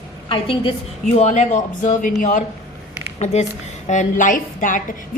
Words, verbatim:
I think this you all have observed in your this uh, life, that